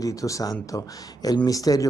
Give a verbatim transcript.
Spirito Santo è il misterio